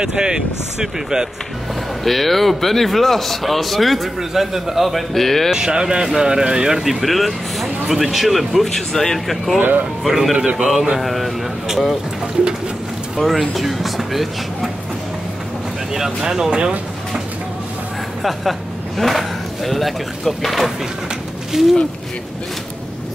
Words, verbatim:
Heen, super vet. Yo, Benny Vlas, alles goed? Representing de Albert Heijn. Yeah. Shout-out naar uh, Jordi Brille voor de chille boefjes dat je hier kan kopen. Ja, voor onder de bomen gaan. Uh, orange juice, bitch. Ik ben hier aan het mijnel, jongen. Een lekker kopje koffie.